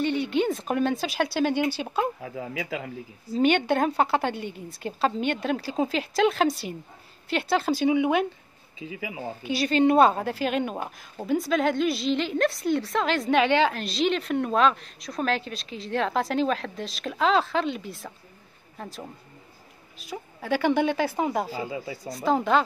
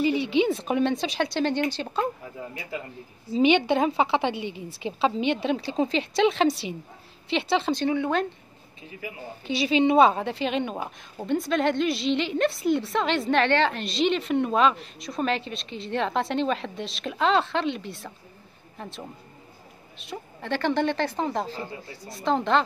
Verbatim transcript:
لي ليغينز قبل ما ننسى شحال الثمن ديالهم تيبقاو؟ هذا مية درهم ليغينز. مية درهم فقط هاد ليغينز كيبقى ب مية درهم. قلت لكم فيه حتى ل خمسين، فيه حتى ل خمسين. واللوان كيجي فيه النوار، كيجي فيه النوار. هذا فيه غير النوار. وبالنسبه لهاد لو جيلي نفس اللبسه غير زدنا عليها ان جيلي في النوار. شوفوا معايا كيفاش كيجي داير. عطاتني واحد الشكل اخر للبسه. ها نتوما شفتوا هذا كنظن لي طاي ستاندار فيه ستاندار.